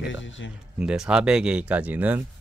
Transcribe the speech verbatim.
네, 네, 네. 근데 사백 에이까지는